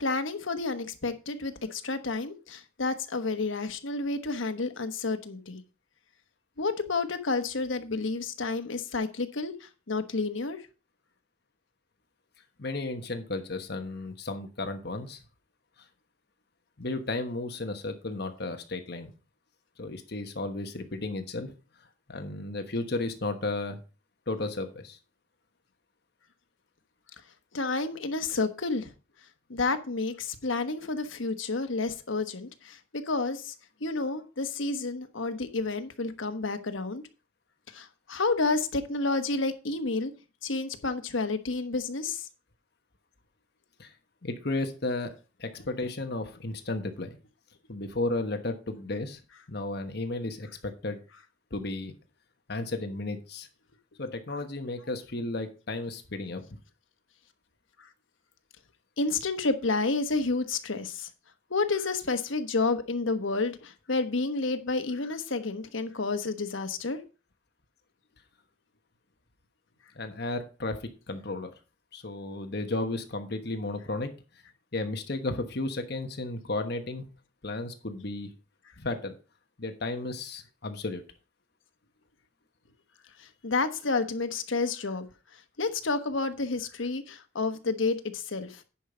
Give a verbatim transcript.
Planning for the unexpected with extra time, that's a very rational way to handle uncertainty. What about a culture that believes time is cyclical, not linear? Many ancient cultures and some current ones believe time moves in a circle, not a straight line. So history is always repeating itself, and the future is not a total surface. Time in a circle. That makes planning for the future less urgent because you know the season or the event will come back around. How does technology like email change punctuality in business? It creates the expectation of instant reply. So before a letter took days, now an email is expected to be answered in minutes. So technology makes us feel like time is speeding up. Instant reply is a huge stress. What is a specific job in the world where being late by even a second can cause a disaster? An air traffic controller. So their job is completely monochronic. A mistake of a few seconds in coordinating plans could be fatal. Their time is absolute. That's the ultimate stress job. Let's talk about the history of the date itself.